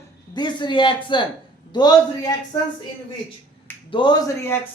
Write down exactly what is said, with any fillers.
this reaction, those reactions in which those reactions